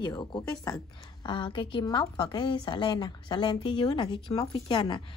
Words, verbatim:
giữa của cái sợi uh, cái kim móc và cái sợi len nè, sợi len phía dưới là cái kim móc phía trên nè,